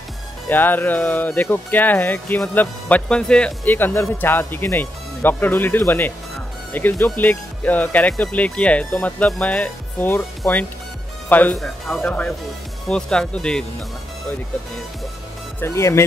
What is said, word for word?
यार देखो क्या है कि मतलब बचपन से एक अंदर से चाह थी कि नहीं डॉक्टर डूलिटिल बने, लेकिन जो प्ले कैरेक्टर प्ले किया है तो मतलब मैं four point five out of five four star तो दे दूंगा मैं, कोई दिक्कत नहीं है इसको। चलिए।